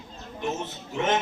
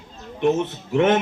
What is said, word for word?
तो उस ग्रोह